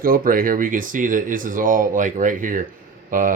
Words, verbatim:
scope right here, we can see that this is all like right here. Uh,